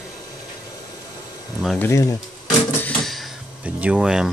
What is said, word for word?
Нагрели. Поддеваем